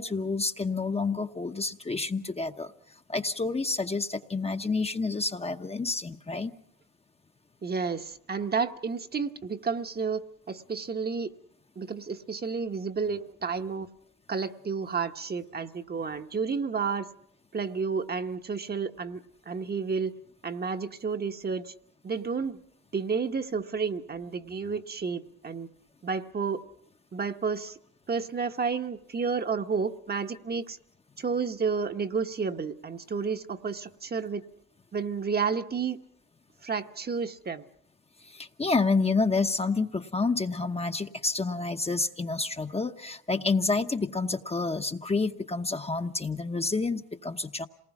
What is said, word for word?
rules can no longer hold the situation together. Like stories suggest that imagination is a survival instinct, right? Yes, and that instinct becomes uh, especially becomes especially visible in time of collective hardship as we go on. During wars, plague, and social un- upheaval and magic stories surge, they don't deny the suffering and they give it shape. And by po- by pers- personifying fear or hope, magic makes choice uh, negotiable, and stories offer structure with when reality fractures them. Yeah, I mean, you know, there's something profound in how magic externalizes inner struggle. Like anxiety becomes a curse, grief becomes a haunting, then resilience becomes a job.